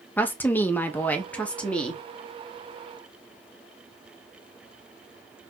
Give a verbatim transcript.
Trust to me, my boy. Trust to me.